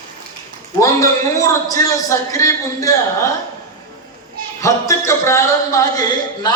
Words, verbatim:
ಒಂದು ನೂರು ಚೀಲ ಸಕ್ರೆ ಮುಂದೆ ಹತ್ತಕ್ಕೆ ಪ್ರಾರಂಭ ಆಗಿ